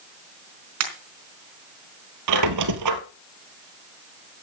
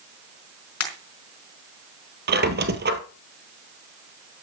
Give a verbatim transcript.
(no speech)